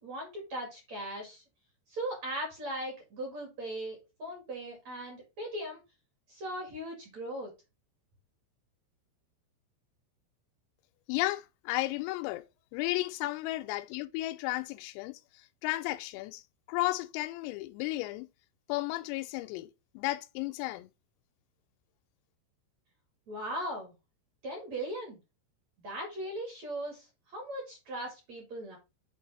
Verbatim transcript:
want to touch cash. So apps like Google Pay, Phone Pay, and Paytm saw huge growth. Yeah, I remember reading somewhere that U P I transactions transactions crossed ten milli- billion per month recently. That's insane. Wow, ten billion. That really shows how much trust people